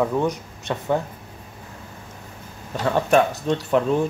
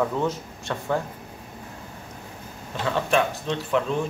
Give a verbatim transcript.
فروج مشفى. رح نقطع صدور الفروج